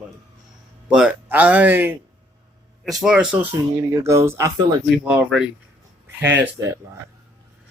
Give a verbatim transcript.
But I, as far as social media goes, I feel like we've already passed that line.